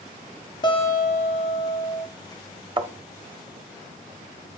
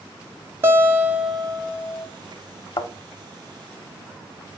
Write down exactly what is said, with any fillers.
(no speech)